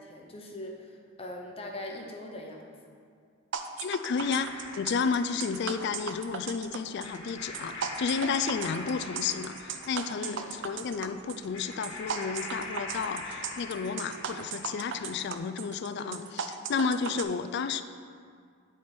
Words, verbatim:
就是嗯大概一周的样子。那可以啊，你知道吗？就是你在意大利，如果说你已经选好地址了，就是因为它是一个南部城市嘛，那你从从一个南部城市到佛罗伦萨或者到那个罗马，或者说其他城市啊，我是这么说的啊。那么就是我当时。